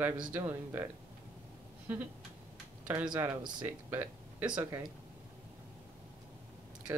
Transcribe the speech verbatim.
I was doing, but turns out I was sick, but it's okay.